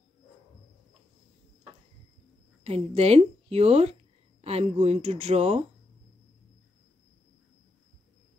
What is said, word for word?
And then here I am going to draw